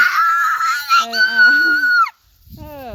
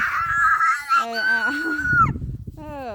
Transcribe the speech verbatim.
เออเออ